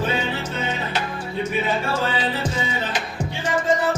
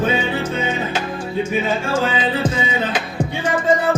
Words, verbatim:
Buena pera, y pila que buena pera.